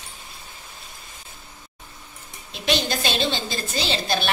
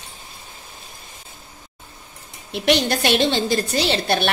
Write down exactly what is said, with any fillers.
இப்போ இந்த சைடும் வெந்துருச்சு, எடுத்துடலாம்.